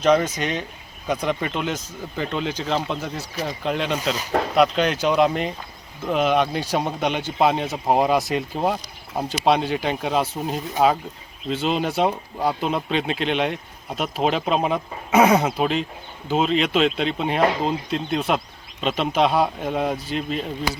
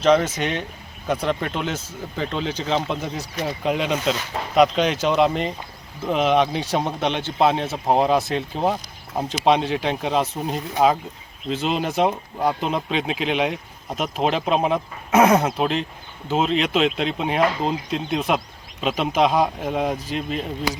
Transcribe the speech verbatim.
ज्यावेळेस हे कचरा पेटवलेस पेटवल्याचे ग्रामपंचायतीस क कळल्यानंतर तात्काळ याच्यावर आम्ही अग्निशमक दलाची पाण्याचा फवारा असेल किंवा आमचे पाण्याचे टँकर असून ही आग विझवण्याचा आतोनात प्रयत्न केलेला आहे. आता थोड्या प्रमाणात थोडी धूर येतोय, तरी पण ह्या दोन तीन दिवसात प्रथमतः हा जी वीज